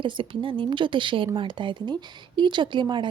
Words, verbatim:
ರೆಸಿಪಿನ ನಿಮ್ಮ ಜೊತೆ ಶೇರ್ ಮಾಡ್ತಾ ಇದ್ದೀನಿ. ಈ ಚಕ್ಲಿ ಮಾಡೋಕ್ಕೆ